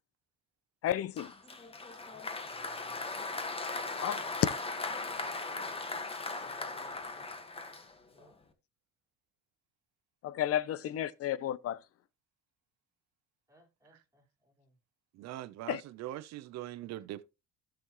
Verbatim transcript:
Hide and seek. Huh? Okay, let the seniors say about what. No, Master Josh is going to dip